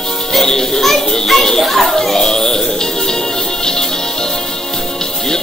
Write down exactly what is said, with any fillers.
When you heard the Lord cry.